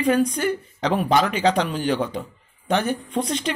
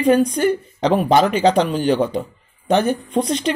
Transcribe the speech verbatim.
Frequency এবং বারোটি কাতার মূল্য কত? তাহলে পঁচিশটি